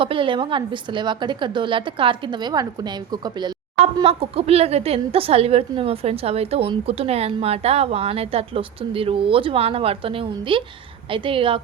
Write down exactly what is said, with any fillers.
కుక్క పిల్లలు ఏమో కనిపిస్తలేవు, అక్కడిక్కడ దోలాడితే కార్ కింద పోయి వండుకునేవి కుక్క పిల్లలు. మా కుక్క పిల్లలకి అయితే ఎంత చలి పెడుతుందో మా ఫ్రెండ్స్, అవి అయితే వణుకుతున్నాయి అనమాట. వాన అయితే అట్లా వస్తుంది, రోజు వాన పడుతూనే ఉంది. అయితే ఇక